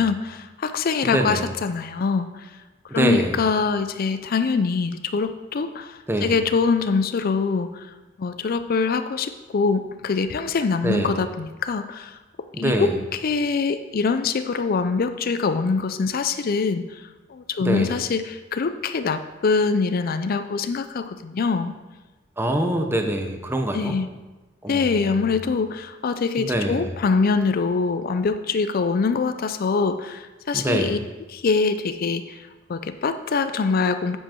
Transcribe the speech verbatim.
학생이라고 네네. 하셨잖아요. 네. 그러니까 이제 당연히 졸업도 되게 네. 좋은 점수로 어 졸업을 하고 싶고 그게 평생 남는 네. 거다 보니까 어 네. 이렇게 이런 식으로 완벽주의가 오는 것은 사실은 어 저는 네. 사실 그렇게 나쁜 일은 아니라고 생각하거든요. 아 네네. 그런가요? 네. 네. 어. 아무래도 아 되게 이제 좋은 네. 방면으로 완벽주의가 오는 것 같아서 사실 네. 이게 되게 뭐 이렇게 바짝 정말 공